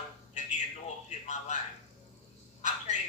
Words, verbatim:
and then North hit my line. I came